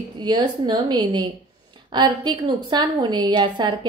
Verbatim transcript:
यश न मिळणे, आर्थिक नुकसान होणे यासारख्या